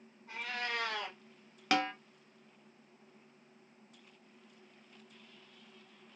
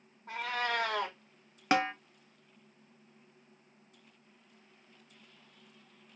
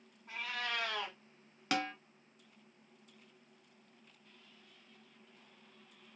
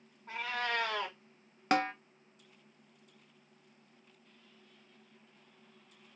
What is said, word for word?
(no speech)